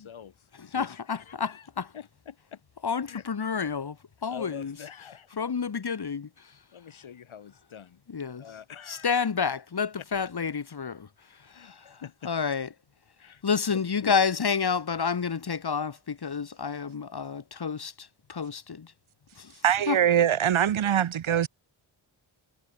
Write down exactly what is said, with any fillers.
self. Entrepreneurial, always, from the beginning. Let me show you how it's done. Yes. Uh, Stand back. Let the fat lady through. All right. Listen, you guys hang out, but I'm going to take off because I am uh, toast posted. I hear you, and I'm going to have to go